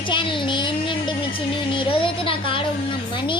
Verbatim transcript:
Channel నేను మీ చిన్ని. ఈరోజైతే నా కాడ ఉన్న మనీ